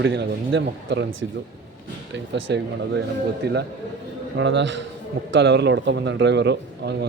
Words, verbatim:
ಬಿಡಿದ್ದೀನಿ, ಅದೊಂದೇ ಮುಕ್ತಾರೆ ಅನಿಸಿದ್ದು. Time pass ಹೇಗೆ ಮಾಡೋದು ಏನೋ ಗೊತ್ತಿಲ್ಲ, ನೋಡೋಣ. ಮುಕ್ಕಾಲು ಅವರಲ್ಲಿ ಹೊಡ್ಕೊಬಂದ ಡ್ರೈವರು ಅವ್ನಿಗೆ